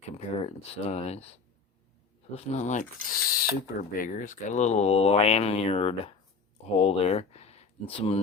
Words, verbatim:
compare it in size. So it's not like super bigger. It's got a little lanyard hole there and some